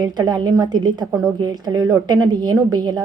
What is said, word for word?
ಹೇಳ್ತಾಳೆ ಅಲ್ಲಿ ಮತ್ತೆ ಇಲ್ಲಿ ತಗೊಂಡೋಗಿ ಹೇಳ್ತಾಳೆ. ಇವಳು ಹೊಟ್ಟೆನಲ್ಲಿ ಏನೂ ಬೇಯಲ್ಲ.